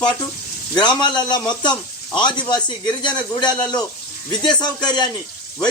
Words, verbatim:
పాటు గ్రామాలలో మొత్తం ఆదివాసీ గిరిజన గూడాలలో విద్యా సౌకర్యాన్ని